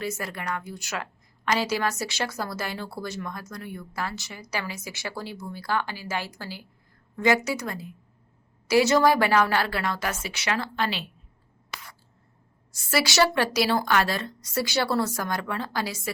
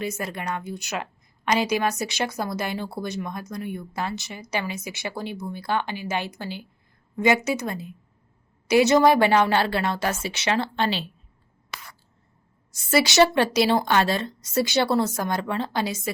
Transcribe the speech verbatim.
Pressure ગણાવ્યું છે અને તેમાં શિક્ષક સમુદાયનું ખૂબ જ મહત્વનું યોગદાન છે. તેમણે શિક્ષકોની ભૂમિકા અને દાયિત્વને વ્યક્તિત્વને તેજોમય બનાવનાર ગણાવતા શિક્ષણ અને શિક્ષક પ્રત્યેનો આદર, શિક્ષકોનું સમર્પણ અને